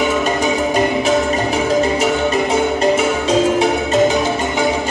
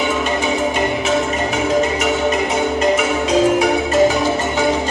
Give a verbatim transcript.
(no speech)